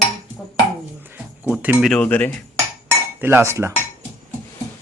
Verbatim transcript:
कोथिंबीर वगैरे ते लास्टला.